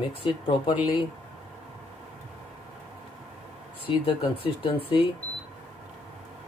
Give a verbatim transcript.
Mix it properly. See the consistency.